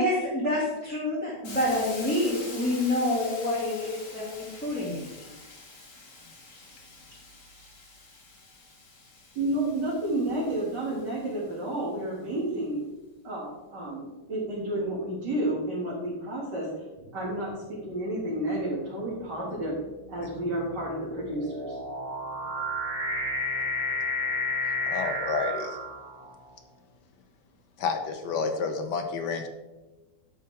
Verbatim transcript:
Yes, that's true, but at least we know what it is that we're putting. No, nothing negative, not a negative at all. We're amazing uh, um, in, in doing what we do and what we process. I'm not speaking anything negative, totally positive, as we are part of the producers. Alrighty. Pat just really throws a monkey wrench